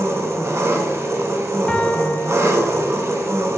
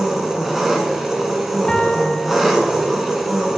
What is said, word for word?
(no speech)